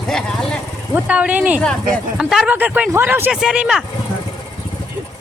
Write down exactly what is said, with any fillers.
ઉતાવળી નહીં આમ તાર વગર કોઈ ફોન આવશે શેરીમાં